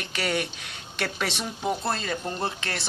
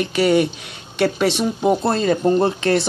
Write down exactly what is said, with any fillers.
que, que pese un poco y le pongo el queso.